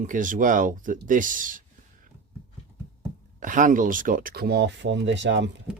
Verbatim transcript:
think as well that this handle's got to come off on this amp